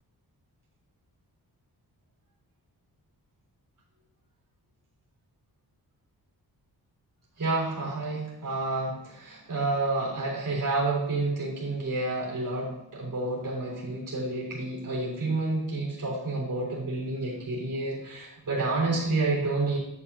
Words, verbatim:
Yeah, hi. Uh, uh, I, I have been thinking a lot about uh, my future lately. Uh, everyone keeps talking about uh, building a career, but honestly, I don't